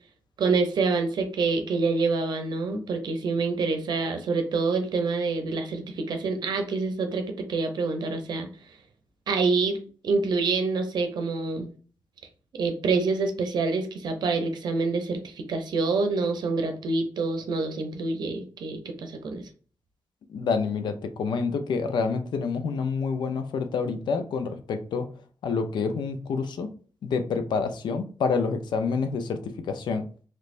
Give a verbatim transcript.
con este avance que, que ya llevaban, ¿no? Porque sí me interesa sobre todo el tema de, de la certificación. Ah, que esa es otra que te quería preguntar, o sea, ahí incluyen, no sé, como eh, precios especiales quizá para el examen de certificación, no son gratuitos, no los incluye, ¿qué, qué pasa con eso? Dani, mira, te comento que realmente tenemos una muy buena oferta ahorita con respecto a lo que es un curso de preparación para los exámenes de certificación.